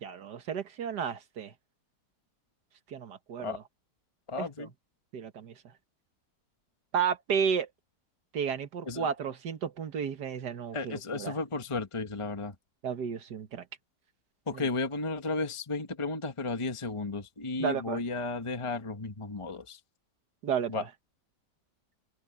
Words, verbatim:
Ya lo seleccionaste. Hostia, no me acuerdo. Ah, ah sí. Sí, la camisa. Papi, te gané por eso, cuatrocientos puntos de diferencia. No, eh, eso, eso fue por suerte, dice la verdad. Papi, yo soy un crack. Ok, voy a poner otra vez veinte preguntas, pero a diez segundos. Y Dale, voy pues. a dejar los mismos modos. Dale, pues.